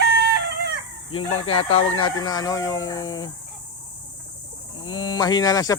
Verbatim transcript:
Yun bang tinatawag natin na ano, yung mahina lang siya